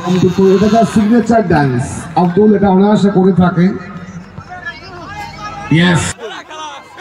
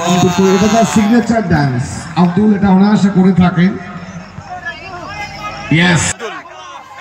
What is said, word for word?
এটা তার signature dance. Abdul এটা অনায়াসে করে থাকেন। ইয়েস